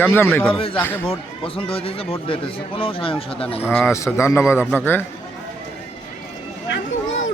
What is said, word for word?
জামজাম নেই কোনো, যাকে ভোট পছন্দ হইতেছে ভোট দিতেছে, কোনো সহিংসতা নাই। আচ্ছা, ধন্যবাদ আপনাকে।